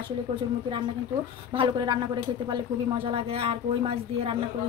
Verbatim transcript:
আসলে কচুরমুখী রান্না কিন্তু ভালো করে রান্না করে খেতে পারলে খুবই মজা লাগে। আর কই মাছ দিয়ে রান্না করে